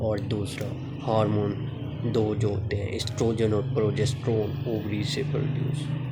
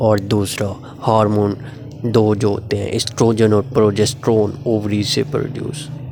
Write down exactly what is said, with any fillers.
और दूसरा हार्मोन दो जो होते हैं एस्ट्रोजन और प्रोजेस्टेरोन ओवरी से प्रोड्यूस।